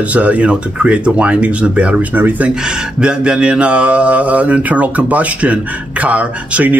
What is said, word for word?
Uh, you know, to create the windings and the batteries and everything, than, than in uh, an internal combustion car. So you need